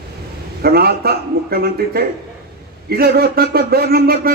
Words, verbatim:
करनाल था, मुख्यमंत्री थे। इधर रोहतक को दो नंबर पे